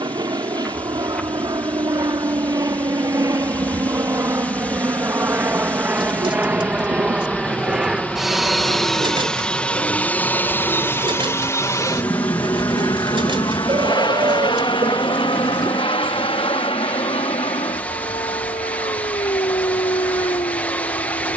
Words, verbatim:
(no speech)